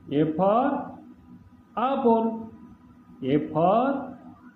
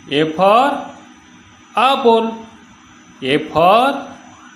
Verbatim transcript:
A for apple. A for